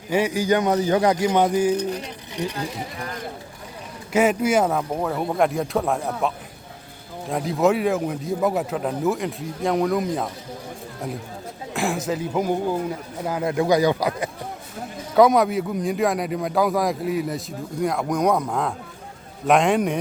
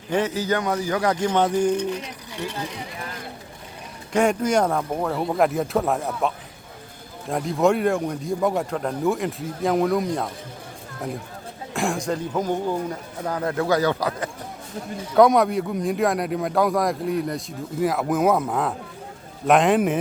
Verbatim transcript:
Eh, ija madi yoga ki madi. Ke tu ya na bo ho ba ka dia thwat la ya ba. Da di body de win di ba ka thwat da no entry ပြန်ဝင်လို့မရဘူးအဲ့လိုဆယ်လီဖုံးဖုံးနဲ့အဲ့ဒါလည်းဒုက္ခရောက်တာပဲကောင်းပါပြီအခုမြင်တွေ့ရတဲ့ဒီမှာတောင်းစားတဲ့ကလေးတွေလည်းရှိလို့ဦးဇင်းကအဝင်ဝမှာလိုင်းနဲ့